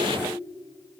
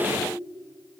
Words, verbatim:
(no speech)